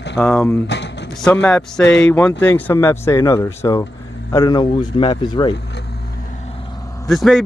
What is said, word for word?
Um, some maps say one thing, some maps say another, so I don't know whose map is right. This may